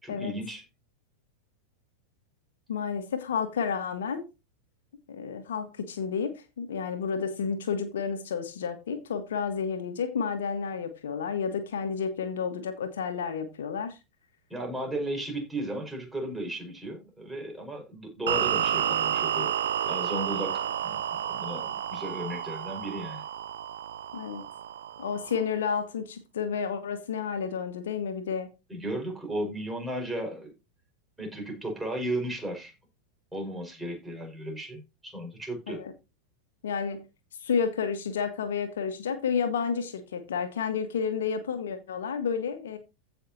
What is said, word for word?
Çok Evet. ilginç. Maalesef halka rağmen e, halk için deyip yani burada sizin çocuklarınız çalışacak deyip toprağı zehirleyecek madenler yapıyorlar ya da kendi ceplerini dolduracak oteller yapıyorlar. Ya madenle işi bittiği zaman çocukların da işi bitiyor ve ama do- doğada da bir şey kalmamış oluyor. Yani Zonguldak buna güzel örneklerinden biri yani. Evet. O siyanürlü altın çıktı ve orası ne hale döndü değil mi? Bir de E, gördük o milyonlarca metreküp toprağa yığmışlar. Olmaması gerektiği halde öyle bir şey. Sonra da çöktü. evet. Yani suya karışacak, havaya karışacak ve yabancı şirketler kendi ülkelerinde yapamıyorlar. Böyle e,